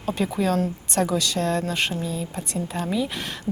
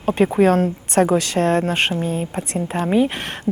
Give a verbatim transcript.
opiekującego się naszymi pacjentami